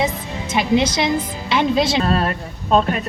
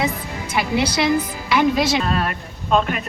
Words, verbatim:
technicians, and vision. Uh, all kinds of